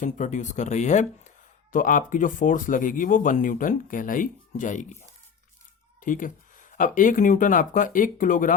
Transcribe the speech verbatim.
Produce कर रही है तो आपकी जो फोर्स लगेगी वो वन न्यूटन कहलाई जाएगी। ठीक है। अब एक न्यूटन आपका एक किलोग्राम